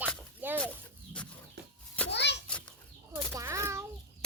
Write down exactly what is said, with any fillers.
จับเลย